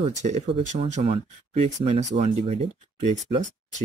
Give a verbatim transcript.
হচ্ছে F of x সমান সমান two x minus one divided two x plus three.